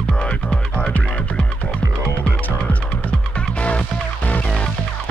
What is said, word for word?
I, I, I dream of it all the time.